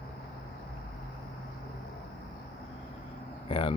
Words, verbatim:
And